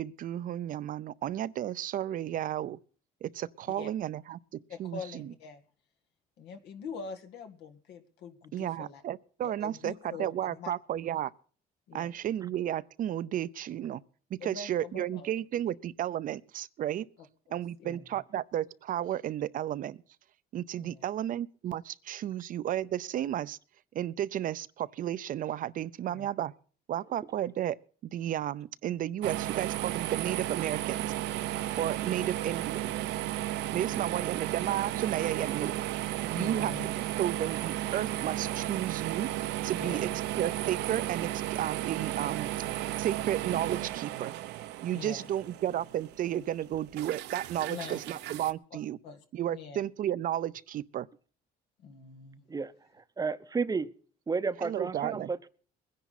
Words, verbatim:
Eduru nyama no onya de sorry ya o. It's a calling yeah. and it has to the choose calling, you. Yeah. And if you was there bomb paper good yeah. Sorry, na say kade wa kwa ya. And she ni ya tumo de chi no. Because you're you're engaging with the elements, right? And we've been taught that there's power in the elements. Into the elements must choose you. Or the same as indigenous population. No the um in the U S you guys call them the Native Americans or Native Indians. This not one the you have to be chosen. The earth must choose you to be its caretaker and its um, a um sacred knowledge keeper. You just don't get up and say you're gonna go do it. That knowledge does not belong to you. You are yeah. simply a knowledge keeper. Yeah. Uh, Phoebe, wait a minute.